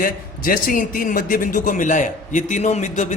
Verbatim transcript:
जैसे इन तीन मध्य बिंदु को मिलाया, ये तीनों मध्य